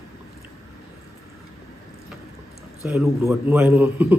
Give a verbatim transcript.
ใส่ลูกโดดหน่วยนึง